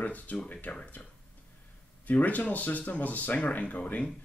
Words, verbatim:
to a character. The original system was a Sanger encoding,